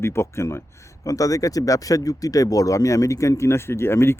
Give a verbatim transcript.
বিপক্ষে নয়, কারণ তাদের কাছে ব্যবসার যুক্তিটাই বড়। আমি আমেরিকান কিনা সে যে আমেরিকা